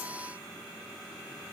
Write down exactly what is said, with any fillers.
(no speech)